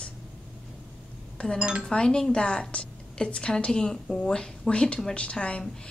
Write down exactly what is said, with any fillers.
But then I'm finding that it's kind of taking way, way too much time